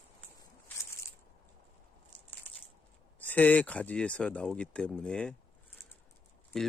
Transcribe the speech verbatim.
세 가지에서 나오기 때문에